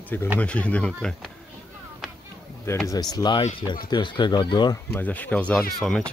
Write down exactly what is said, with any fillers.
这个não vi, não tem. There is a slide, aqui tem um escorregador, mas acho que é usado somente